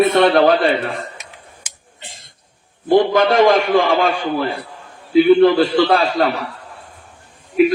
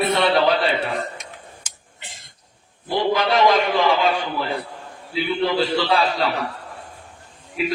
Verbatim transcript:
ছাড়া যাওয়া যায় না। বহু বাধাও আসলো আমার সময়, বিভিন্ন ব্যস্ততা আসলাম।